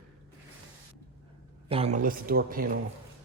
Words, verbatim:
Now I'm going to lift the door panel